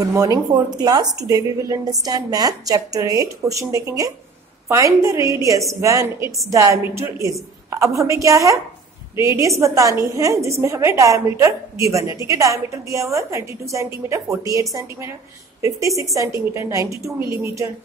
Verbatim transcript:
Good morning fourth class. Today we will understand math chapter eight. Question देखेंगे. Find the radius when its diameter is. अब हमें क्या है, radius बतानी है जिसमें हमें डायमीटर गिवन है. ठीक है, डायमीटर दिया हुआ है thirty two centimetre, forty eight centimetre, fifty six centimetre, ninety two millimetre,